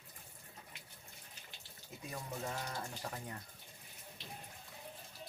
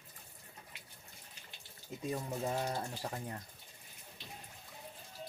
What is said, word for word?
ito yung mag ano sa kanya.